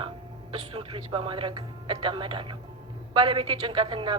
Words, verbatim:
እሱን ትሪት በማድረግ እጠመዳለሁ። ባለቤቴ ጭንቀትና